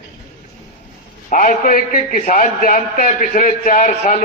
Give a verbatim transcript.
आज तो एक एक किसान जानता है पिछले चार साल